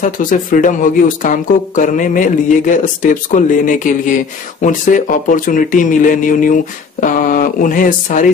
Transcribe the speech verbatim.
साथ उसे फ्रीडम होगी उस काम को करने में, लिए गए स्टेप्स को लेने के लिए, उनसे अपॉर्चुनिटी मिले न्यू न्यू, उन्हें सारी